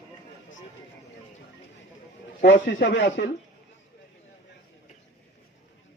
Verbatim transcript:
coach হিচাপে আছিল